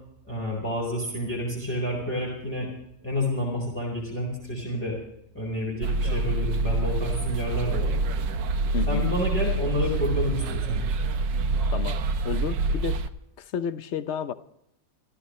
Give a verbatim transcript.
Eee, bazı süngerimsi şeyler koyarak yine en azından masadan geçilen titreşimi de önleyebilecek bir şey yapabiliriz. Bende o tarz süngerler de var. Hı hı. Sen bir bana gel, onları koyalım istiyorsan. Tamam. Olur. Bir de kısaca bir şey daha var.